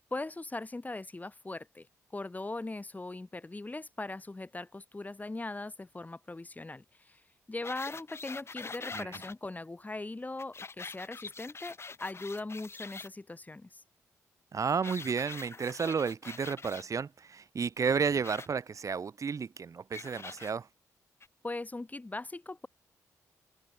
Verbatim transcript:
Puedes usar cinta adhesiva fuerte, cordones o imperdibles para sujetar costuras dañadas de forma provisional. Llevar un pequeño kit de reparación con aguja e hilo que sea resistente ayuda mucho en esas situaciones. Ah, muy bien, me interesa lo del kit de reparación. ¿Y qué debería llevar para que sea útil y que no pese demasiado? Pues un kit básico